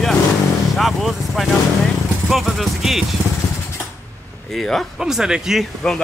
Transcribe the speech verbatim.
Chavoso esse painel também. Vamos fazer o seguinte? E ó, vamos sair daqui, vamos dar